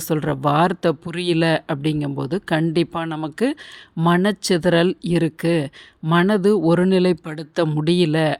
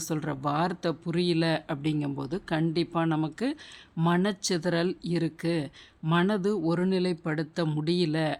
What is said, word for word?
சொல்கிற வார்த்தை புரியல அப்படிங்கும்போது கண்டிப்பாக நமக்கு மனச்சிதறல் இருக்குது, மனது ஒருநிலைப்படுத்த முடியல